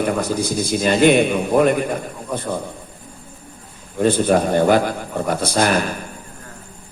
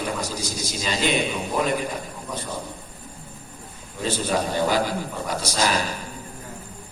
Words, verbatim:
kita masih di sini-sini aja ya, belum boleh kita ngomong kosong. Boleh sudah lewat perbatasan.